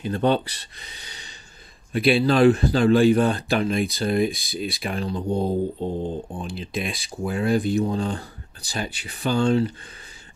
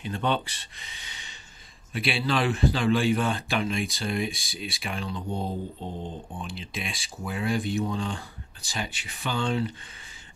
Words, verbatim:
in the box. Again, no no lever, don't need to. It's it's going on the wall or on your desk, wherever you want to attach your phone.